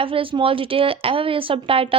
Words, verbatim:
every small detail, every subtitle